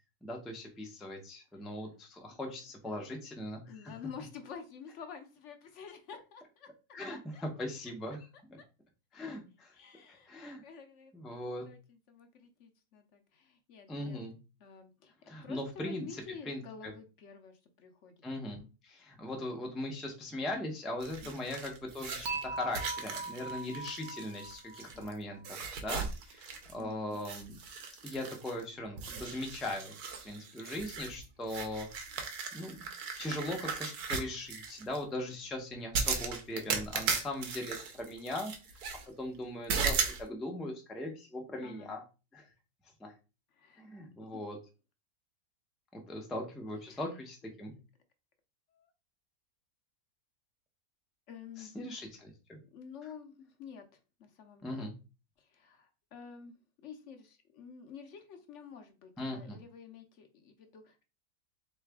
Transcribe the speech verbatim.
Да, то есть описывать. Ну вот а хочется положительно. Да, ну можете плохими словами себя описать. Спасибо. Вот. Очень самокритично так. Нет, э, Мгм. э, Но в просто принципе, в возьмите из принципе. головы первое, что приходит. Мгм. Вот вот мы сейчас посмеялись, а вот это моя как бы тоже черта характера. Наверно, нерешительность в каких-то моментах, да. Ам, я такое всё равно как бы замечаю, в принципе, в жизни, что, ну, тяжело как-то что-то решить. Да, вот даже сейчас я не особо уверен, а на самом деле это про меня. А потом думаю, ну, раз я так думаю, скорее всего, про Ага. меня. Не знаю. Вот. Вот, э, сталкив вы вообще сталкиваетесь с таким? Эм, С нерешительностью? ну, нет, на самом деле. Мгм. Эм, есть нереш н нерешительность у меня может быть. Э, Мгм. или вы имеете и в виду